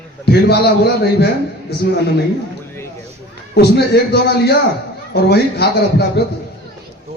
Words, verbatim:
ढील वाला बोला नहीं बहन इसमें अन्न नहीं। उसने एक दौरा लिया और वही खाकर अपना व्रत